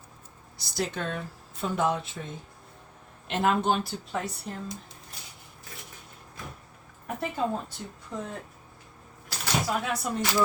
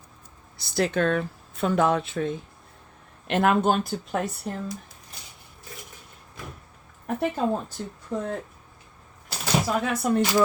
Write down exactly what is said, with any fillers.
sticker from Dollar Tree. And I'm going to place him, I think I want to put, so I got some of these